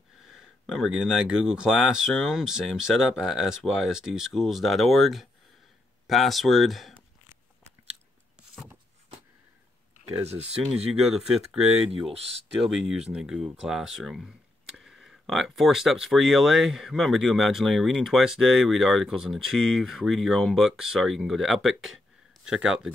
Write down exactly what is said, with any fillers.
Remember, get in that Google Classroom, same setup at S Y S D schools dot org. Password. Because as soon as you go to fifth grade, you will still be using the Google Classroom. All right, four steps for E L A. Remember, do imaginary reading twice a day, read articles and achieve, read your own books, or you can go to Epic, check out the